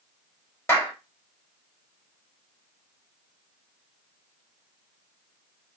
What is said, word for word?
(no speech)